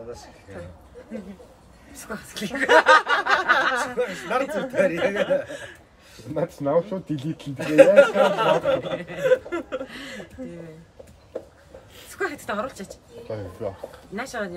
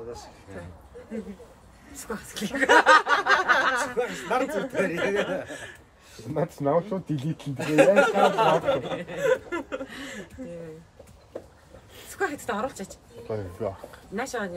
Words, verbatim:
Наач навч шууд дэлитлэн тэгээ. Тийм. Сквайт та оруулчаач. Наашаа